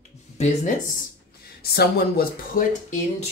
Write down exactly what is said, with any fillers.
business. Someone was put into